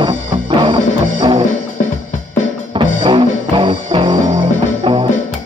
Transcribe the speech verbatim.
(no speech)